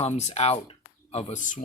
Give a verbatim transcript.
comes out of a swamp.